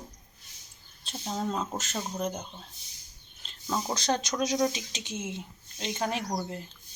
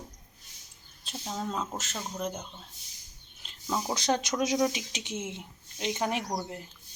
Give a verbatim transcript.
আচ্ছা আমার মাকড়সা ঘুরে দেখো, মাকড়সা ছোট ছোট টিকটিকি এইখানেই ঘুরবে।